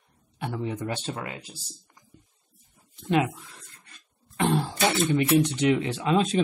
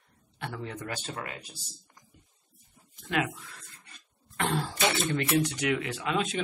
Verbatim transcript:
And then we have the rest of our edges. Now, what you can begin to do is, I'm actually going